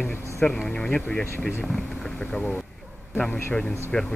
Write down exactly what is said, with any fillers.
Цистерна, у него нету ящика зип как такового. Там еще один сверху